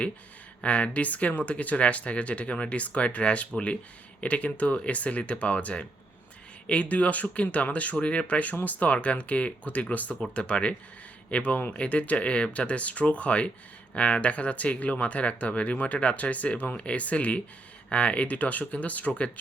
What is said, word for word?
ডিস্কের মতো কিছু র্যাশ থাকে, যেটাকে আমরা ডিস্কয়েড র্যাশ বলি। এটা কিন্তু এসএলইতে পাওয়া যায়। এই দুই অসুখ কিন্তু আমাদের শরীরের প্রায় সমস্ত অর্গানকে ক্ষতিগ্রস্ত করতে পারে, এবং এদের যাদের স্ট্রোক হয় দেখা যাচ্ছে, এগুলো মাথায় রাখতে হবে। রিউমাটয়েড আর্থ্রাইটিস এবং এসএলই এই দুটো অসুখ কিন্তু স্ট্রোকের